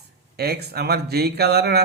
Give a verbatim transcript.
x আমার যেই কালারের